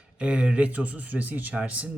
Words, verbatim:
e, retrosu süresi içerisinde